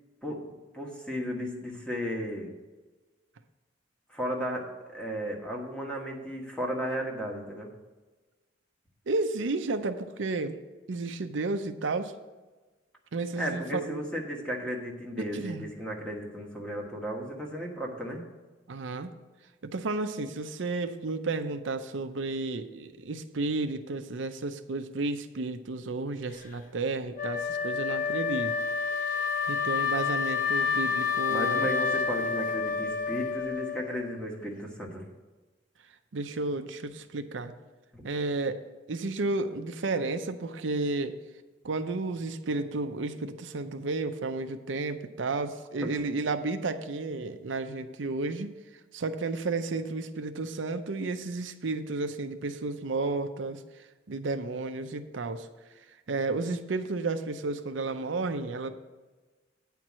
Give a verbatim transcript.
possível de, de ser fora da, é, algo humanamente fora da realidade, entendeu? Existe, até porque existe Deus e tal. Mas É, porque se você diz que acredita em Deus e diz que não acredita no sobrenatural, você está sendo hipócrita, né? Aham. Eu tô falando assim, se você me perguntar sobre espíritos, essas coisas, ver espíritos hoje assim na Terra e tal, essas coisas eu não acredito. E tem um embasamento Mas como é que bíblico. você fala que não acredita em espíritos e diz que acredita no Espírito Santo? Deixa eu, deixa eu te explicar. É, existe o- diferença porque quando os espírito, o Espírito Santo veio, foi há muito tempo e tal, ele, ele ele habita aqui na gente hoje, só que tem a diferença entre o Espírito Santo e esses espíritos assim de pessoas mortas, de demônios e tal. É, os espíritos das pessoas quando elas morrem, ela